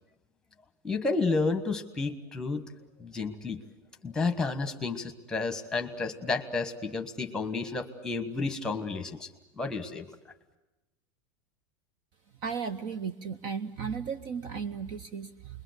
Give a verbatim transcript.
You can learn to speak truth gently. That honest brings us trust, and trust that trust becomes the foundation of every strong relationship. What do you say about that? I agree with you. And another thing I notice is